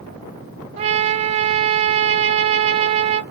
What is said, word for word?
(no speech)